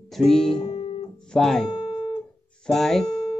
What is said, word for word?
three, five, five,